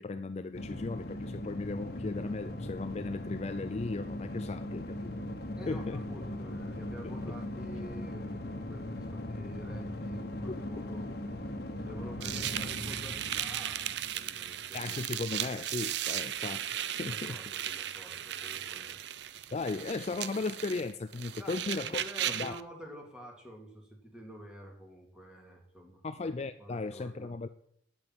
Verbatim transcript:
prendano delle decisioni, perché se poi mi devono chiedere a me se vanno bene le trivelle lì, io non è che sappia, capito? Eh no, ma appunto, li abbiamo votati, quelli che sono stati eletti, loro devono prendere la responsabilità. Anche secondo me, sì, dai, eh, sarà una bella esperienza comunque. Poi mi racconto, è la prima volta che lo faccio, mi sono sentito in dovere comunque, insomma. Ma fai bene, dai, è sempre una bella